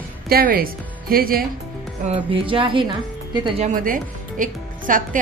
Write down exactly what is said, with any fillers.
त्यावेळेस हे जे भेजा आहे ना ते त्याच्यामध्ये एक सात ते